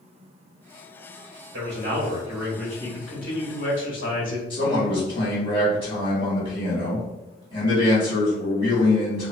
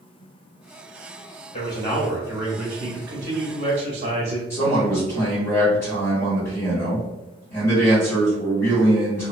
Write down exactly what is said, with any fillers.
There was an hour during which he could continue to exercise it. Someone was playing ragtime on the piano, and the dancers were wheeling in